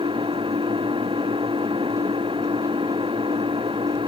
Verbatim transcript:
(no speech)